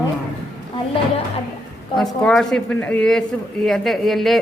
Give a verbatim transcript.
നല്ലൊരു സ്കോളർഷിപ്പിന് U S